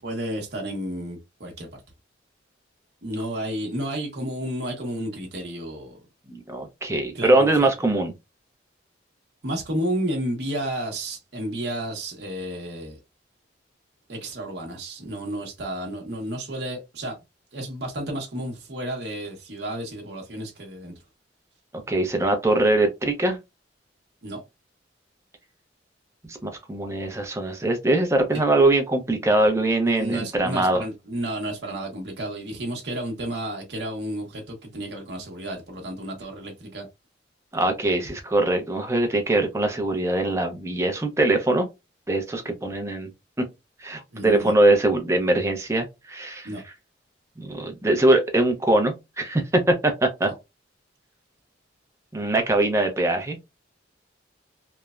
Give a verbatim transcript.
Puede estar en cualquier parte. No hay, no hay como un, no hay como un criterio Ok, pero claro. ¿dónde es más común? Más común en vías, en vías eh, extraurbanas. No, no está, no, no, no suele, o sea, es bastante más común fuera de ciudades y de poblaciones que de dentro. Ok, ¿será una torre eléctrica? No. Es más común en esas zonas. Debes, debes estar pensando algo bien complicado, algo bien en- No es, no es para, entramado. no, no es para nada complicado. Y dijimos que era un tema, que era un objeto que tenía que ver con la seguridad. Por lo tanto, una torre eléctrica. Ah, ok, sí es correcto. Un juego que tiene que ver con la seguridad en la vía. Es un teléfono de estos que ponen en un teléfono No, de, segu- de emergencia. no, uh, De, seguro- en un cono. no, Una cabina de peaje.